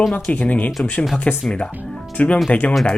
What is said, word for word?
크로마키 기능이 좀 신박했습니다. 주변 배경을 날